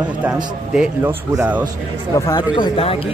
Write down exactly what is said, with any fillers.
Stands de los jurados. Los fanáticos están aquí